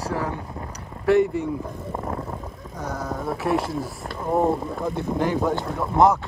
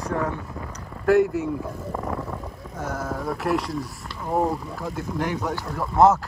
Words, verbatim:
um, bathing uh, locations all got different names. Like we've got Mark